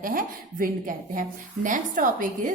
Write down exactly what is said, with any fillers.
हैं, विंड कहते हैं। Next topic is